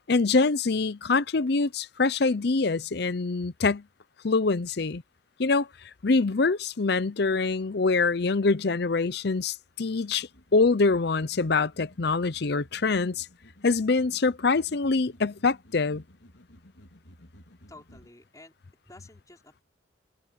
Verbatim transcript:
And Gen Z contributes fresh ideas and tech fluency. You know, reverse mentoring, where younger generations teach older ones about technology or trends, has been surprisingly effective. Totally. And it doesn't just